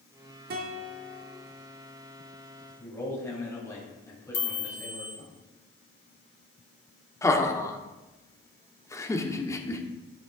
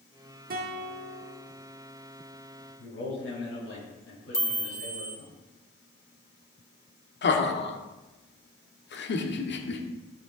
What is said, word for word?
He rolled him in a blanket and put him in a sailor's mouth. Ha ha.